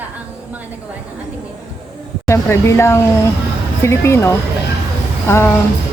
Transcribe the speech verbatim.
ang mga nagawa ng ating nito. Siyempre bilang Filipino, uh,